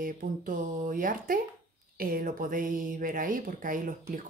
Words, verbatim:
punto y arte. Eh, lo podéis ver ahí porque ahí lo explico